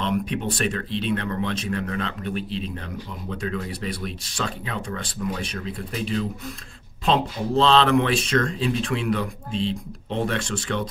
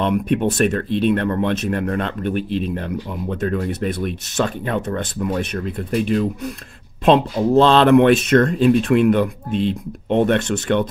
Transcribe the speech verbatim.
Um, people say they're eating them or munching them. They're not really eating them. Um, what they're doing is basically sucking out the rest of the moisture, because they do pump a lot of moisture in between the, the old exoskeleton